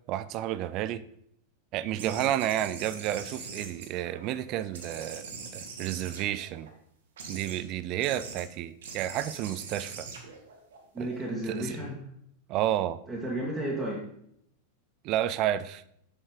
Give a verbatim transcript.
واحد صاحبي جابها لي. آه، مش جابها لي انا، يعني جاب لي اشوف ايه دي، ميديكال ريزرفيشن. دي دي اللي هي بتاعتي، يعني حاجه في المستشفى. ميديكال ت- ريزرفيشن. اه. ترجمتها ايه طيب؟ لا مش عارف.